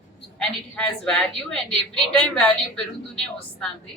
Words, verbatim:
And it has value and every time value పెరుగుతూనే వస్తుంది.